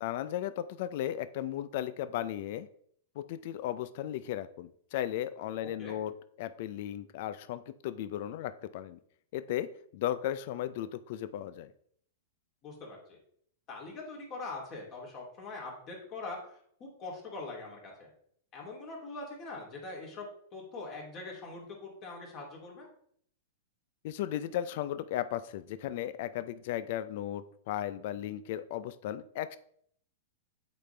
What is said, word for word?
নানান জায়গায় তথ্য থাকলে একটা মূল তালিকা বানিয়ে প্রতিটির অবস্থান লিখে রাখুন। চাইলে অনলাইনে ওকে। নোট, অ্যাপের লিঙ্ক আর সংক্ষিপ্ত বিবরণও রাখতে পারেন। এতে দরকারের সময় দ্রুত খুঁজে পাওয়া যায়। বুঝতে পারছি। তালিকা তৈরি করা আছে, তবে সবসময় আপডেট করা খুব কষ্টকর লাগে আমার কাছে। এমন কোনো টুল আছে কিনা যেটা এসব তথ্য এক জায়গায় সংগঠিত করতে আমাকে সাহায্য করবে? কিছু ডিজিটাল সংগঠক অ্যাপ আছে যেখানে একাধিক জায়গার নোট, ফাইল বা লিঙ্কের অবস্থান এক